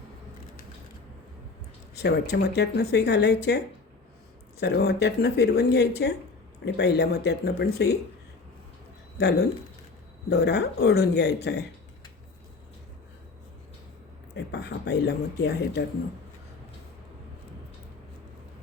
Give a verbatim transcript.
शेवटच्या मोत्यातनं सुई घालायची आहे. सर्व मोत्यातनं फिरवून घ्यायचे आणि पहिल्या मोत्यातनं पण सुई घालून दोरा ओढून घ्यायचा आहे. हे पहा पहिला मोती आहे त्यातनं.